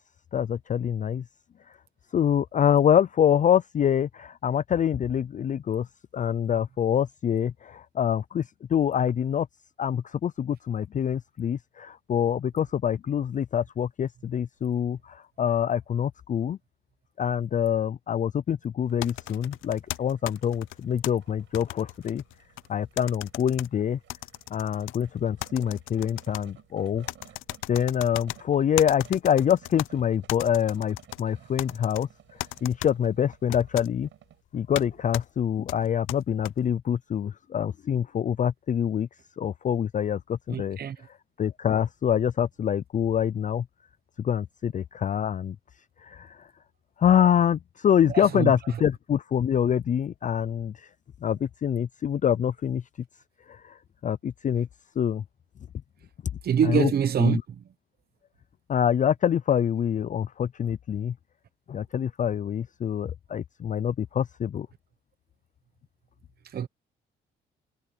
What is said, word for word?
That's actually nice. So, uh, well, for us here, I'm actually in the Lag- Lagos, and uh, for us here, uh, Chris, though I did not, I'm supposed to go to my parents' place, but because of I closed late at work yesterday, so uh, I could not go, and um, I was hoping to go very soon. Like once I'm done with the major of my job for today, I plan on going there, uh, going to go and see my parents and all. Then um, for yeah, I think I just came to my bo- uh, my my friend's house. In short, my best friend actually, he got a car, so I have not been available to um, see him for over three weeks or four weeks. That he has gotten the Okay. the car, so I just have to like go right now to go and see the car. And uh, so his That's girlfriend so has prepared food for me already, and I've eaten it, even though I've not finished it. I've eaten it, so Did you I get hope me some? to. Uh, you're actually far away, unfortunately. You're actually far away, so it might not be possible.